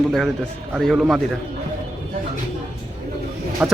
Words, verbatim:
দেখা যাইতেছে। আর এই হলো মাদিরা।